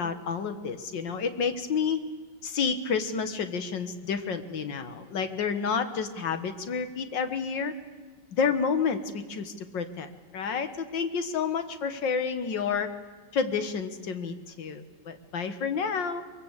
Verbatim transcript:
about all of this, you know, it makes me see Christmas traditions differently now. Like they're not just habits we repeat every year, they're moments we choose to protect, right? So thank you so much for sharing your traditions to me too. But bye for now.